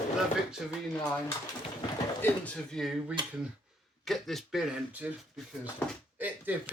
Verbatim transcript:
The Victor V nine interview, we can get this bin emptied because it did